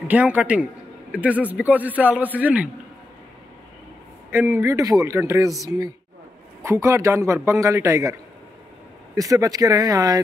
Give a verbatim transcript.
Gehu cutting. This is because it's alwa season in beautiful countries में खूंखार जानवर Bengali tiger, इससे बच के रहें। यहाँ